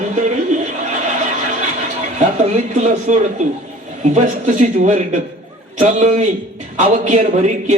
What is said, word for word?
आता मी तुला सोडतो, बस तशीच वरडत चाललो मी. अव केर भरी